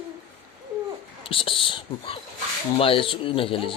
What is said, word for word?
মায়ের চুরি না খেলেছি।